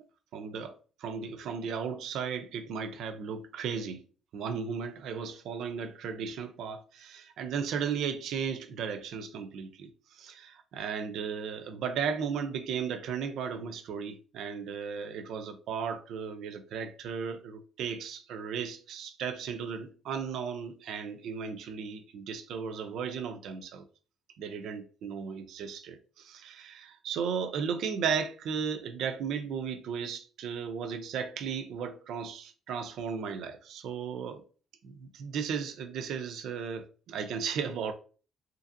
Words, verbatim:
From the from the from the outside, it might have looked crazy. One moment I was following a traditional path, and then suddenly I changed directions completely. And uh, but that moment became the turning point of my story, and uh, it was a part uh, where the character takes a risk, steps into the unknown, and eventually discovers a version of themselves they didn't know existed. So, uh, looking back, uh, that mid movie twist uh, was exactly what trans- transformed my life. So, this is this is uh, I can say about.